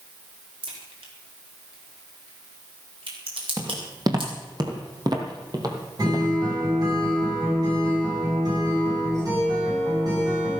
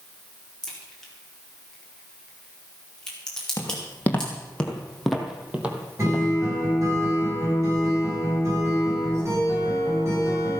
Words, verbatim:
(no speech)